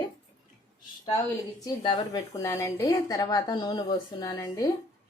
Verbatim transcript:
Stove వెలిగించి దబర పెట్టుకున్నానండి. తర్వాత నూనె పోస్తున్నానండి.